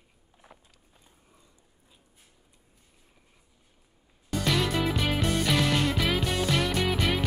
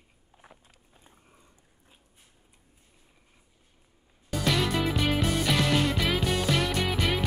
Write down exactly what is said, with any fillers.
(no speech)